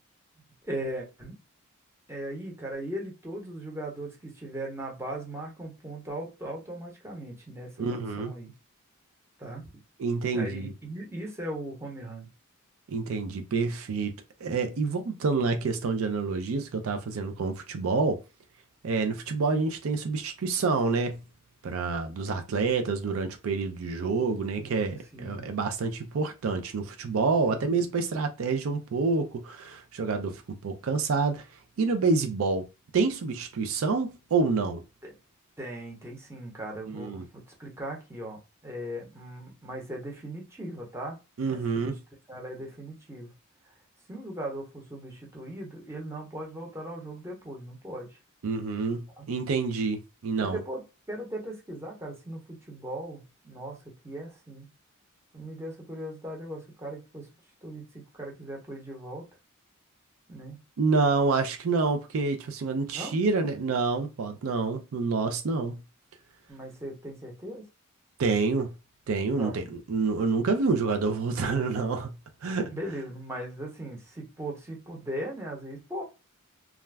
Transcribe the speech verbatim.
É, é aí, cara, ele, todos os jogadores que estiverem na base marcam ponto auto- automaticamente nessa função Uhum. aí, tá? Aí, Entendi. i- isso é o home run. Entendi, perfeito. É, e voltando na questão de analogias que eu estava fazendo com o futebol, é, no futebol a gente tem substituição, né? Para dos atletas durante o período de jogo, né? Que é, é, é Sim, bastante importante no futebol, até mesmo para estratégia um pouco, o jogador fica um pouco cansado. E no beisebol, tem substituição ou não? tem, tem sim, cara. Eu vou, Hum. vou te explicar aqui, ó. É, hum, mas é definitiva, tá? Essa Uhum. substituição ela é definitiva. Se um jogador for substituído, ele não pode voltar ao jogo depois, não pode. Uhum. Entendi. E Quero não. depois, quero até pesquisar, cara, se no futebol, nossa, que é assim. Me deu essa curiosidade agora, se o cara que foi substituído, se o cara quiser pôr ele de volta, né? Não, acho que não, porque, tipo assim, quando Não? tira, né? Não, pode, não. No nosso, não. Mas você tem certeza? Tenho, tenho, não Não. tenho. nu- Eu nunca vi um jogador voltando, não. Beleza, mas assim, se, pu- se puder, né, às vezes, pô.